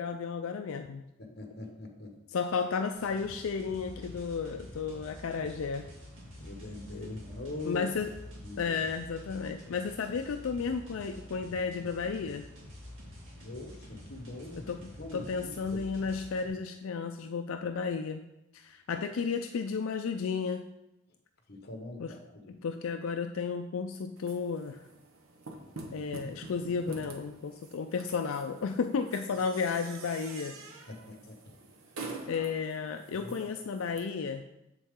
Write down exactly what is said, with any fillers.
avião agora mesmo. Só faltava sair o cheirinho aqui do, do acarajé. Mas você... É, exatamente. Mas você sabia que eu tô mesmo com a, com a ideia de ir pra Bahia? Eu tô, tô pensando em ir nas férias das crianças, voltar pra Bahia. Até queria te pedir uma ajudinha. Fica à vontade. Porque agora eu tenho um consultor é, exclusivo, né? Um consultor, um personal. Um personal viagem de Bahia. É, eu conheço na Bahia